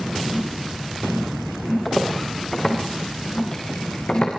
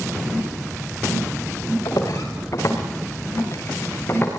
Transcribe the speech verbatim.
(no speech)